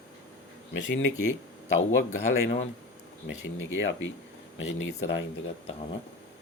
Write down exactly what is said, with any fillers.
Machine එකේ තව්වක් ගහලා එනවනේ. මැෂින් එකේ අපි මැෂින් එක ඉස්සරහා ඉඳගත්තාම